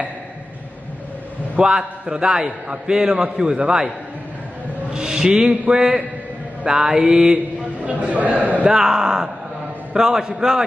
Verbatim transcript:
quattro, dai, a pelo ma chiusa, vai. cinque, dai. Da! Provaci, provaci.